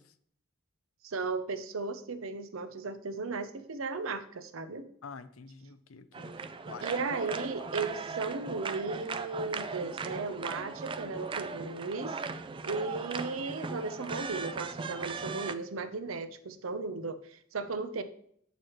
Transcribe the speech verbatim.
São pessoas que vendem esmaltes artesanais que fizeram a marca, sabe? Ah, entendi. Ok, ok. E aí, eles são lindas, né? O Adi, Fernando Luiz e Vanessa Molina. Nossa, da Vanessa Molina, os magnéticos, tão lindo. Só que eu não tenho